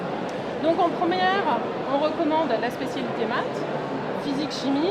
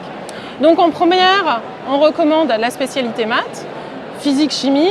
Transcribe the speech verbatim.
Donc en première, on recommande la spécialité maths, physique, chimie.